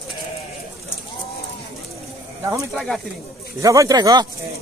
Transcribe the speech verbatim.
Já vamos entregar, Tirinho. Já vai entregar? É.